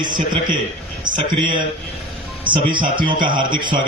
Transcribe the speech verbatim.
इस क्षेत्र के सक्रिय सभी साथियों का हार्दिक स्वागत।